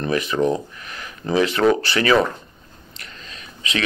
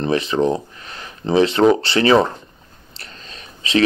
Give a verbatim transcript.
nuestro, nuestro Señor. Sigue